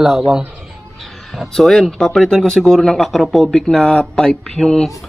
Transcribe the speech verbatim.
lawang. So ayun, papalitan ko siguro ng acrophobic na pipe yung